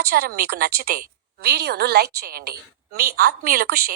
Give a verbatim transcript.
సమాచారం మీకు నచ్చితే వీడియోను లైక్ చేయండి. మీ ఆత్మీయులకు షేర్